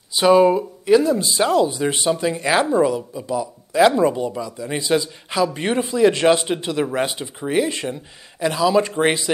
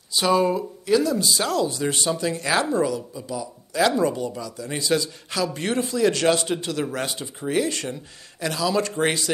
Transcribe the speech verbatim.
So in themselves, there's something admirable about, admirable about that. And he says, how beautifully adjusted to the rest of creation and how much grace they